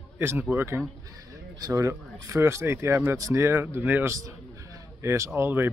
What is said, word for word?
isn't working. So the first A T M that's near, the nearest, is all the way